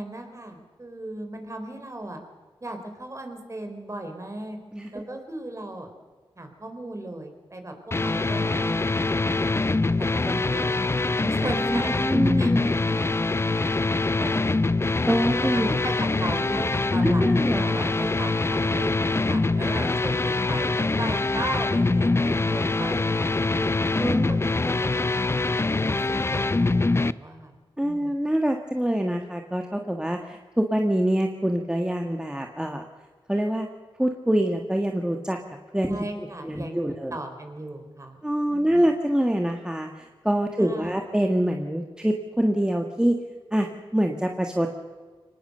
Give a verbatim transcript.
น่ะค่ะ คือมันทำให้เราอะอยากจะเข้า Onsen บ่อยมาก แล้วก็คือเราอะหาข้อมูลเลย ไปแบบพวก เซิร์ชหาจริง ๆ อ๋อ ไปกับเขาด้วยตอนหลังที่เราแบบไปต่างประเทศอะค่ะ แล้วเราชวนกันไป ไปเปล่า อะไรอย่างเงี้ย ชวนไป อืม อะค่ะ เออ น่ารักจังเลยนะคะ ก็เท่ากับว่าทุกวันนี้เนี่ยคุณก็ยังแบบ เอ่อ เขาเรียกว่าพูดคุย แล้วก็ยังรู้จักกับเพื่อนใช่คที่กลุ่ม่ะ นั้นอยู่เลย ยังติดต่อกันอยู่ค่ะ อ๋อ น่ารักจังเลยอะนะคะ ก็คถือ่ว่าะ เป็นเหมือนทริปคนเดียวที่ อะ เหมือนจะประชด